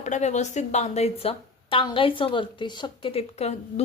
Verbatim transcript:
कपडा व्यवस्थित बांधायचा, टांगायचं वरती, शक्य तितकं